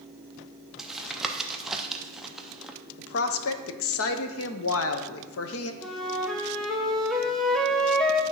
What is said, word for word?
The prospect excited him wildly, for he